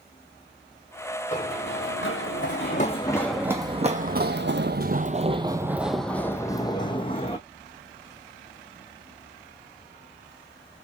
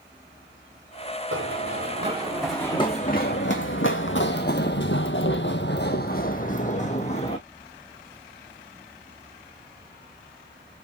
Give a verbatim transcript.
(no speech)